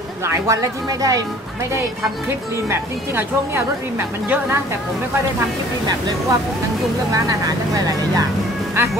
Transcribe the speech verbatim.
หลายวันแล้วที่ไม่ได้ไม่ได้ทำคลิปรีแมปจริงๆอะช่วงนี้รถรีแมปมันเยอะนะแต่ผมไม่ค่อยได้ทำคลิปรีแมปเลยเพราะว่าผมนั่งยุ่งเรื่องร้านอาหารเรื่องหลายๆอย่างอ่ะ